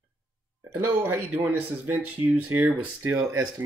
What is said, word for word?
Hello, how you doing? This is Vince Hughes here with Stihl Estimation.